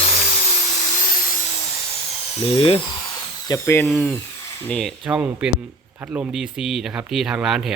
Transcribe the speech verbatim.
หรือจะเป็นนี่ช่องเป็นพัดลม ดี ซี นะครับที่ทางร้านแถ